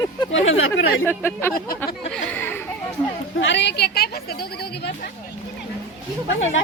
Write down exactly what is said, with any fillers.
कोणा दाखवून राहिले अरे एक एक काय बसतं दोघी दोघी बसा